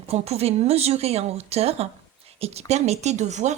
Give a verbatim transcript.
qu'on pouvait mesurer en hauteur et qui permettait de voir